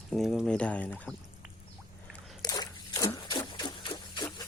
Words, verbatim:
นี่ก็ไม่ได้นะครับ